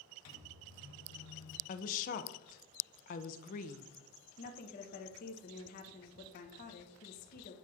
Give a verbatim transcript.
I was shocked. I was grieved. Nothing could have better pleased the new inhabitant of Woodbine Cottage, who was speedily